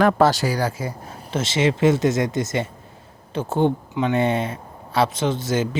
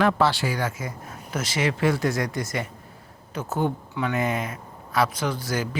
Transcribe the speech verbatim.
না পাশেই রাখে, তো সে ফেলতে যাইতেছে। তো খুব মানে আফসোস যে